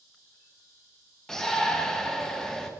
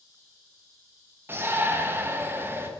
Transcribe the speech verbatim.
(no speech)